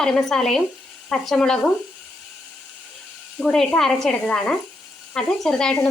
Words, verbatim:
കറി മസാലയും പച്ചമുളകും കൂടെ ഇട്ട് അരച്ചെടുത്തതാണ്. അത് ചെറുതായിട്ടൊന്ന്